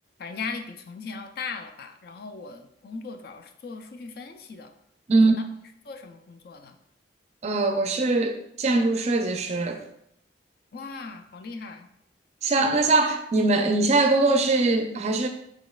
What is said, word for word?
反正压力比从前要大了吧。然后我工作主要是做数据分析的，你嗯，呢？是做什么工作的？呃，我是建筑设计师。哇，好厉害！像那像你们，你现在工作是还是